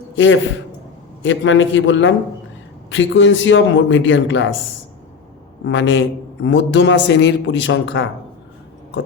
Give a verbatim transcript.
F F মানে কি বললাম, ফ্রিকোয়েন্সি অফ মিডিয়ান ক্লাস, মানে মধ্যমা শ্রেণীর পরিসংখ্যা।